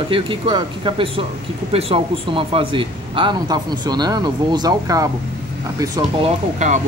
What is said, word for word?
O que, que, que, a pessoa, que, que o pessoal costuma fazer? Ah, não está funcionando? Vou usar o cabo. A pessoa coloca o cabo